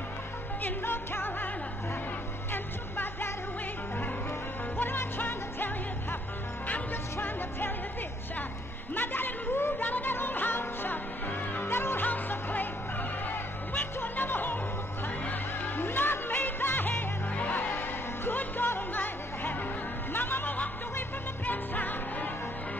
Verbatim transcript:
in North Carolina and took my daddy away. What am I trying to tell you? I'm just trying to tell you this. My daddy moved out of that old house, that old house of clay, went to another home, not made by hand. Good God Almighty. My mama walked away from the bedside.